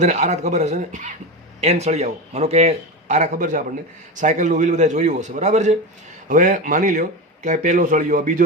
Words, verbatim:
તને આરા ખબર હશે ને એન સળિયાઓ, માનો કે આરા ખબર છે આપણને, સાયકલનું વ્હીલ બધા જોયું હશે, બરાબર છે. હવે માની લો કે પહેલો સળિયો, બીજો